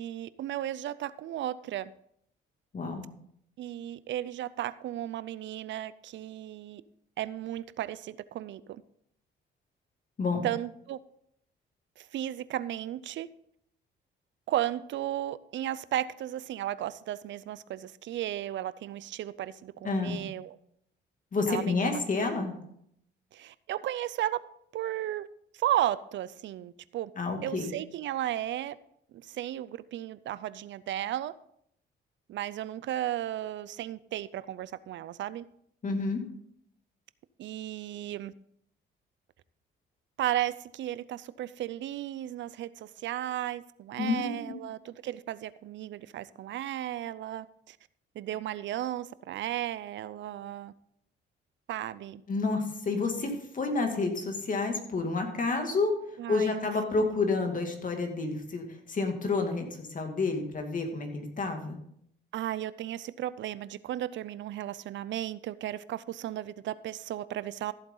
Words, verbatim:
E o meu ex já tá com outra. Uau. E ele já tá com uma menina que é muito parecida comigo. Bom. Tanto fisicamente quanto em aspectos, assim, ela gosta das mesmas coisas que eu, ela tem um estilo parecido com o Hã. meu. Você Ela vem com uma conhece ela? Eu conheço ela por foto, assim, tipo, Ah, ok. eu sei quem ela é, sei o grupinho da rodinha dela, mas eu nunca sentei pra conversar com ela, sabe. Uhum. E parece que ele tá super feliz nas redes sociais com ela, Hum. tudo que ele fazia comigo ele faz com ela, ele deu uma aliança pra ela, sabe. Nossa, e você foi nas redes sociais por um acaso ou já Ai, estava fui. procurando a história dele? Você você entrou na rede social dele pra ver como é que ele estava? Ai, eu tenho esse problema de quando eu termino um relacionamento, eu quero ficar fuçando a vida da pessoa pra ver se ela